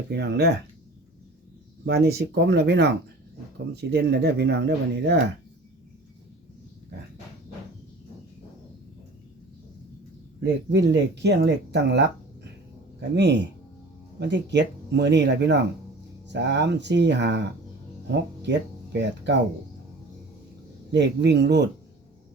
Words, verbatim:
พี่น้องเด้อบ้านนี้สิกลมแล้วพี่น้องกลมสีเด่นแล้วเด้อพี่น้องเด้อวันนี้เด้อเลขวินเลขเคียงเลขตั้งหลักก็มีวันที่เจ็ดมื้อนี้ล่ะพี่น้องสามสี่ห้าหกเจ็ดแปดเก้าเลขวิ่งรูด